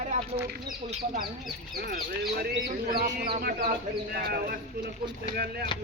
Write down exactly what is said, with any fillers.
आपलं उठणे पुलपा घालणे रविवारी